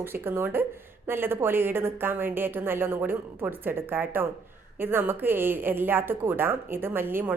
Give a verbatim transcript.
സൂക്ഷിക്കുന്നതുകൊണ്ട് നല്ലതുപോലെ ഈട് നിൽക്കാൻ വേണ്ടി ഏറ്റവും നല്ലൊന്നും കൂടി പൊടിച്ചെടുക്കാം കേട്ടോ. ഇത് നമുക്ക് എല്ലാത്തും കൂടാം. ഇത് മല്ലി